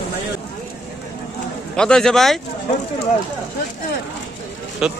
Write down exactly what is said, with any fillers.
কত হয়েছে ভাই?